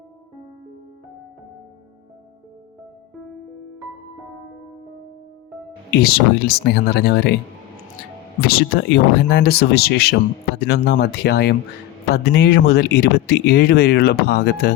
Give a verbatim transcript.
ഈശോയിൽ സ്നേഹം നിറഞ്ഞവരെ, വിശുദ്ധ യോഹന്നാൻ്റെ സുവിശേഷം പതിനൊന്നാം അധ്യായം പതിനേഴ് മുതൽ ഇരുപത്തി ഏഴ് വരെയുള്ള ഭാഗത്ത്